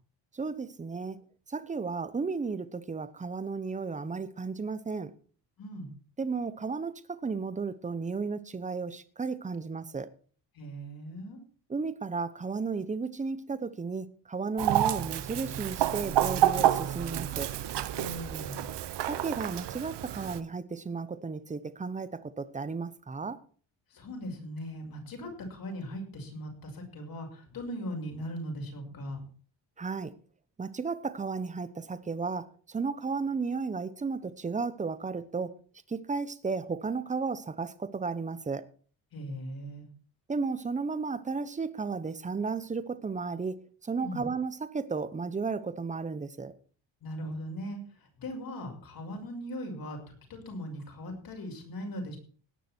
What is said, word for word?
そうですね。鮭は海にいるときは川の匂いをあまり感じません。うん。でも川の近くに戻ると匂いの違いをしっかり感じます。へえ。海から川の入り口に来たときに川の匂いを目印にして合流へ進みます。おお。鮭が間違った川に入ってしまうことについて考えたことってありますか？そうですね。間違った川に入ってしまった鮭はどのようになるのでしょうか？はい。間違った川に入った鮭は、その川の匂いがいつもと違うとわかると、引き返して他の川を探すことがあります。へえ。でも、そのまま新しい川で産卵することもあり、そのうん。川の鮭と交わることもあるんです。なるほどね。では、川の匂いは時とともに変わったりしないのでしょうか？